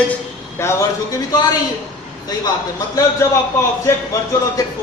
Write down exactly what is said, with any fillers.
क्या वर्ड होके भी तो आ रही है, सही बात है। मतलब जब आपका ऑब्जेक्ट वर्चुअल ऑब्जेक्ट